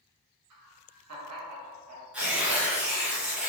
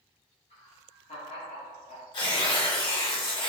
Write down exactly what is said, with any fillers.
(no speech)